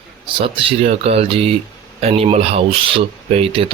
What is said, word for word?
ਸਤਿ ਸ਼੍ਰੀ ਅਕਾਲ ਜੀ। Animal house page ਤੇ